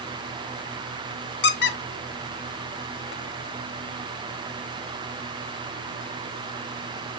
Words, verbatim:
(no speech)